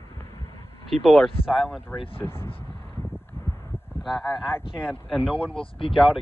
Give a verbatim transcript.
People are silent racists. And I, I can't, and no one will speak out